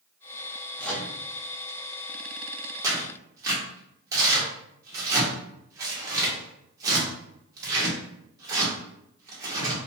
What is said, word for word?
(no speech)